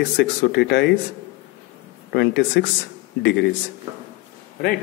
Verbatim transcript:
twenty-six, so theta is twenty-six degrees, right?